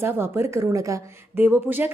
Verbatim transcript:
चा वापर करू नका. देवपूजा